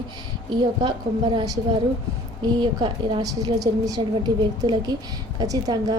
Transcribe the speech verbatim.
ఈ యొక్క కుంభరాశి వారు ఈ యొక్క రాశిలో జన్మించినటువంటి వ్యక్తులకి ఖచ్చితంగా